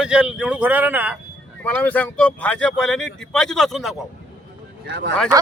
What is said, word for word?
निवडणूक होणार ना, तुम्हाला मी सांगतो भाजपवाल्यांनी डिपॉझिट वाचून दाखवावं.